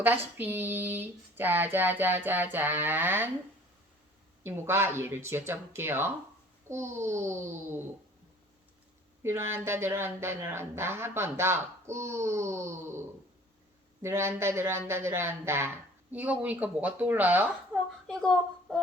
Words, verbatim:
보다시피 짜자자자잔 이모가 얘를 쥐어짜 볼게요. 꾹 늘어난다 늘어난다 늘어난다 한 번 더 꾹 늘어난다 늘어난다 늘어난다. 이거 보니까 뭐가 떠올라요? 어, 이거 어,